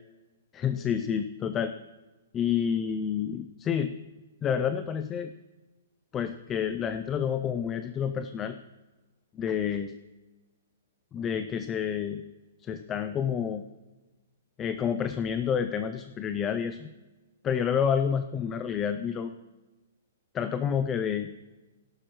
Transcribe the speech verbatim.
Sí, sí, total. Y sí, la verdad me parece pues que la gente lo toma como muy a título personal de, de que se, se están como, eh, como presumiendo de temas de superioridad y eso. Pero yo lo veo algo más como una realidad y lo trato como que de